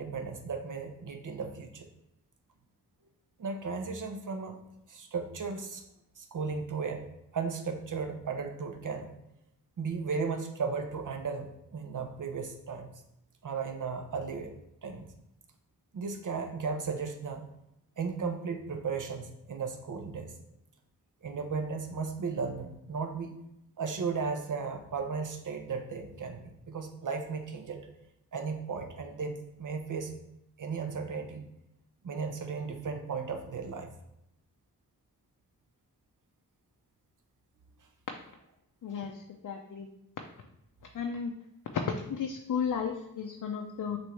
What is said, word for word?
dependence that may get in the future. The transition from a structured s- schooling to an unstructured adulthood can be very much trouble to handle in the previous times or in the early times. This ga- gap suggests the incomplete preparations in the school days. Independence must be learned, not be assured as a permanent state that they can be, because life may change at any point and they may face any uncertainty, many uncertain different point of their life. Yes, exactly. And I think the school life is one of the